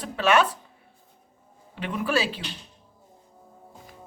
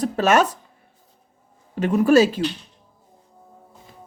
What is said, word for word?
Plus এটা গুণ করলে এ কিউব।